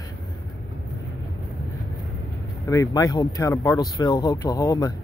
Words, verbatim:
I mean, my hometown of Bartlesville, Oklahoma,